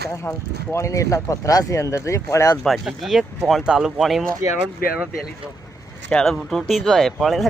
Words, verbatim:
હાલ પાણી ને એટલા પથરા છે અંદર તો પડ્યા ભાજી જઈએ પાણી ચાલુ પાણીમાં બેરો બેરો પેલી તો તૂટી જાય પાણી